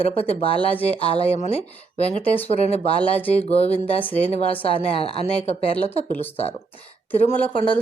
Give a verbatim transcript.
తిరుపతి బాలాజీ ఆలయమని, వెంకటేశ్వరుని బాలాజీ, గోవింద, శ్రీనివాస అనే అనేక పేర్లతో పిలుస్తారు. తిరుమల కొండలు